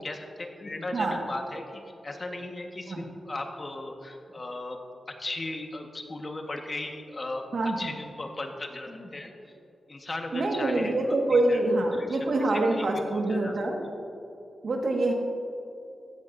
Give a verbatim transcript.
कह सकते हैं प्रेरणाजनक हाँ, बात है कि ऐसा नहीं है कि हाँ, सिर्फ़ आप अ, अच्छी अ, स्कूलों में पढ़ के ही अ, हाँ। अच्छे प पद तक जा सकते हैं। इंसान अगर नहीं, नहीं, चाहे ये तो अपनी कोई हाँ, ये डायरेक्शन कोई किसी हार्ड एंड भी फ़ास्ट रूल फील्ड में नहीं जा होता। सकता है। वो तो ये